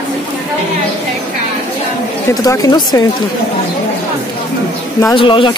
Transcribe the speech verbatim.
Tem tudo aqui no centro. Nas lojas